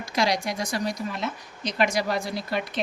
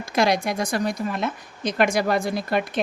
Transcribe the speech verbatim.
cut करायचा आहे, जसं मी तुम्हाला इकडच्या बाजूने कट केलं